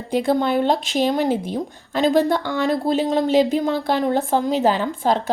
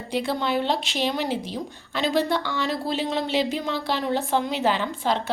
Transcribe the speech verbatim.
പ്രത്യേകമായുള്ള ക്ഷേമനിധിയും അനുബന്ധ ആനുകൂല്യങ്ങളും ലഭ്യമാക്കാനുള്ള സംവിധാനം സർക്കാർ